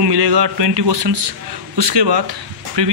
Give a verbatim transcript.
मिलेगा twenty questions. उसके बाद